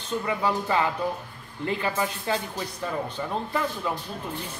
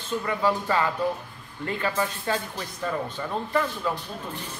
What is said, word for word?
sopravvalutato le capacità di questa rosa, non tanto da un punto di vista